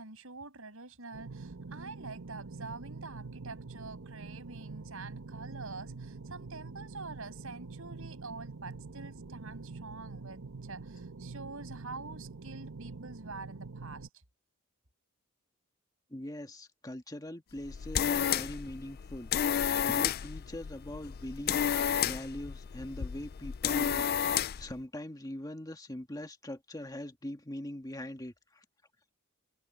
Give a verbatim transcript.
so traditional. I like the observing the architecture, carvings, and colors. Some temples are a century old but still stand strong, which uh, shows how skilled peoples were in the past. Yes, cultural places are very meaningful. They teach us about beliefs, values, and the way people live. Sometimes even the simplest structure has deep meaning behind it.